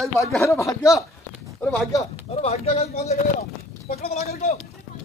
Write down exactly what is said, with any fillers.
भाग गया, अरे भाग गया, अरे भाग गया, अरे भाग गया, कौन लेके गया? पकड़ो बड़ा करके।